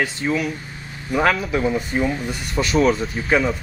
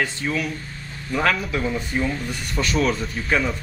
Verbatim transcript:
I assume, no, I'm not the one to assume, this is for sure, that you cannot